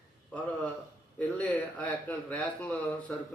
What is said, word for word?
వారు వెళ్ళి ఆ యొక్క రేషన్ సరుకులు